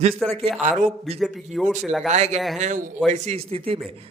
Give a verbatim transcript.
जिस तरह के आरोप बीजेपी की ओर से लगाए गए हैं, वैसी स्थिति में